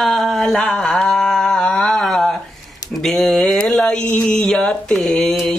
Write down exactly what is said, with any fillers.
बेलैयते